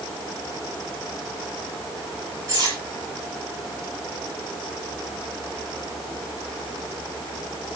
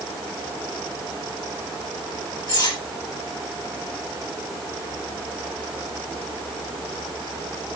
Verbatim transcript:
(no speech)